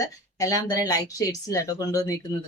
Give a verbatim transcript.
എല്ലാം തന്നെ ലൈറ്റ് ഷെയ്ഡ്സിലാട്ടോ കൊണ്ടുവന്നിരിക്കുന്നത്.